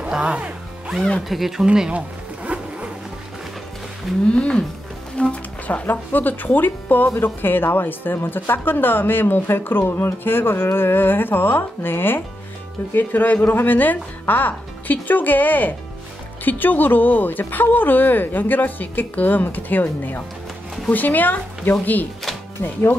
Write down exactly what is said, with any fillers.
나. 오, 되게 좋네요. 음. 자, 락푸드 조리법 이렇게 나와 있어요. 먼저 닦은 다음에 뭐 벨크로 뭐 이렇게 해서 네. 여기에 드라이브로 하면은 아, 뒤쪽에 뒤쪽으로 이제 파워를 연결할 수 있게끔 이렇게 되어 있네요. 보시면 여기 네, 여기